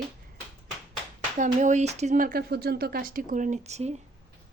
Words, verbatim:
তো আমি ওই স্টিচ মার্কার পর্যন্ত কাজটি করে নিচ্ছি।